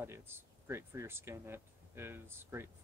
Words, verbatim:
It's great for your skin. It is great